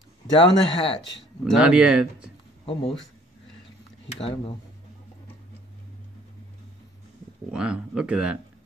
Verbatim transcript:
Down the hatch. Down. Not yet. Almost. He got him though. Wow, look at that.